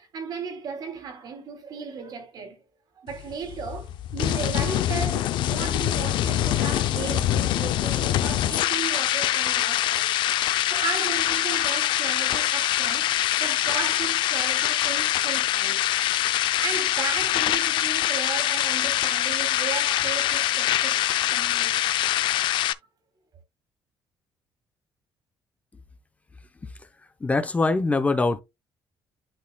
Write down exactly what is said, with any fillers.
And when it doesn't happen, you feel rejected. But later, you realize that what you wanted to have made you waiting without thinking you away from the outcome. So I imagine God's clarity upfront, but God gives clarity in hindsight. And that line between prayer and understanding is where faith is tested the most. That's why never doubt